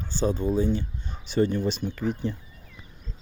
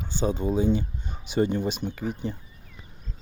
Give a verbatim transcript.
Сад Волині. Сьогодні восьме квітня.